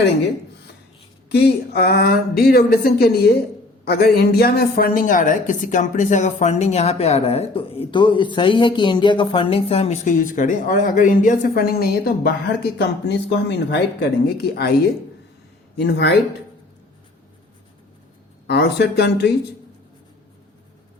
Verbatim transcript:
करेंगे कि डीरेगुलेशन के लिए अगर इंडिया में फंडिंग आ रहा है, किसी कंपनी से अगर फंडिंग यहाँ पे आ रहा है तो तो सही है कि इंडिया का फंडिंग से हम इसको यूज करें, और अगर इंडिया से फंडिंग नहीं है तो बाहर के कंपनीज को हम इनवाइट करेंगे कि आइए, इनवाइट आउटसाइड कंट्रीज